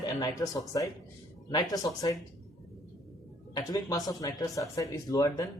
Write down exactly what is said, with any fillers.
and nitrous oxide. Nitrous oxide, atomic mass of nitrous oxide is lower than